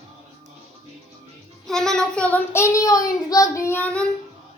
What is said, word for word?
Hemen okuyalım. En iyi oyuncular dünyanın